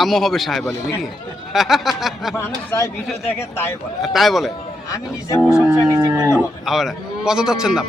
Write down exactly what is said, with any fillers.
আমও হবে সাহেব বলে নাকি? মানুষ যাই ভিডিও দেখে তাই বলে তাই বলে আমি নিজে প্রশংসা নিজে করতে হবে। কত যাচ্ছেন দাম?